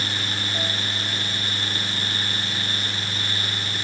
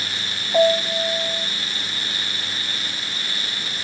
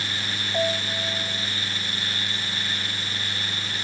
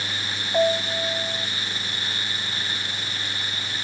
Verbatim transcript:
(no speech)